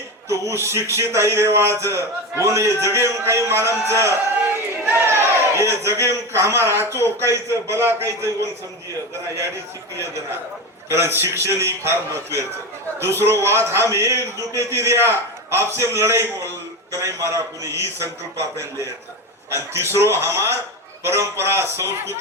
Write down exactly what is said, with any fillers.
तू शिक्षित आई रेवाज ओन ये जगेम काही मानमच ये जगेम कामा राचो काहीच बला काहीच कोण समजिय जरा याडी शिकली जरा कारण शिक्षण ही फार महत्वाचं दुसरो वाद हम एकजुटेती रिया आपसे लढाई करे मारा कोणी ही संकल्प आपण ले आणि तिसरो हमार परंपरा संस्कृती